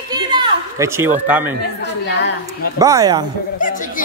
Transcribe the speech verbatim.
Qué chivos también. Vaya.